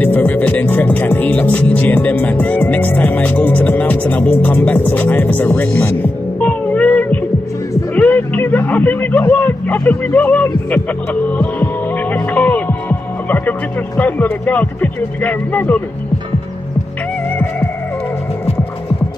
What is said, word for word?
Forever then crep can heal up C G and them man. Next time I go to the mountain, I won't come back till I was a wreck man. Oh, Rick! Rick! I think we got one! I think we got one! This is cold. I can picture him standing on it now. I can picture him getting mad on it.